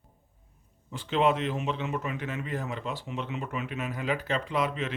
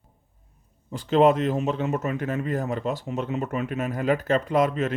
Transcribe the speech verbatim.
उसके बाद ये होमवर्क नंबर ट्वेंटी नाइन भी है हमारे पास। होमवर्क नंबर ट्वेंटी नाइन है, लेट कैपिटल आर बी